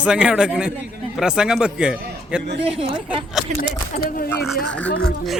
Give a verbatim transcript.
പ്രസംഗം എവിടെ പ്രസംഗം വെക്ക്